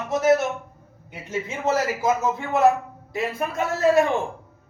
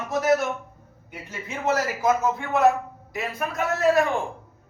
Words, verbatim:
आपको दे दो। इसलिए फिर बोले, रिकॉर्ड को फिर बोला, टेंशन का ले ले रहे हो,